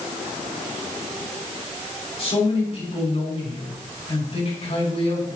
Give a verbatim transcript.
So many people know me and think kindly of me.